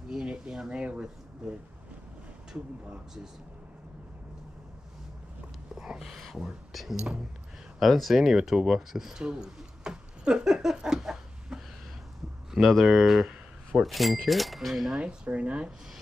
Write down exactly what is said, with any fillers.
unit down there with the toolboxes. fourteen. I didn't see any with toolboxes. Tool. Another fourteen karat. Very nice, very nice.